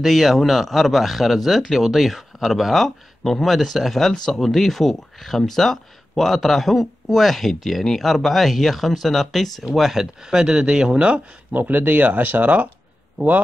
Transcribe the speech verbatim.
لدي هنا أربع خرزات لأضيف أربعة، دونك ماذا سأفعل؟ سأضيف خمسة وأطرح واحد، يعني أربعة هي خمسة ناقص واحد. ماذا لدي هنا؟ دونك لدي عشرة و